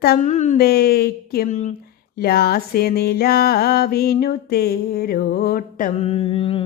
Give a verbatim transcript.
തമ്പയ്ക്കും ലാസ്യനിലാവിനു തേരോട്ടം.